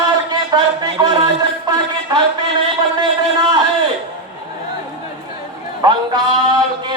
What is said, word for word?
की धरती को अराजकता की धरती नहीं बनने देना है। बंगाल की